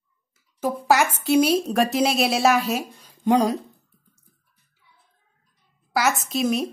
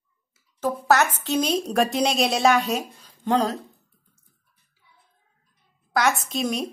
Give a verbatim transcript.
तो पाच किमी गतीने गेलेला आहे, म्हणून पाच किमी